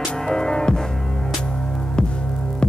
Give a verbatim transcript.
(no speech)